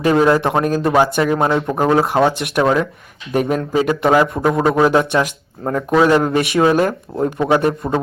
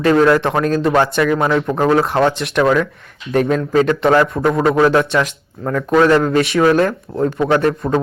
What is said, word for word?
ফুটে বেরোয় তখনই কিন্তু বাচ্চাকে মানে ওই পোকাগুলো খাওয়ার চেষ্টা করে। দেখবেন পেটের তলায় ফুটো ফুটো করে দেওয়ার চাষ মানে করে দেবে, বেশি হলে ওই পোকাতে ফুটো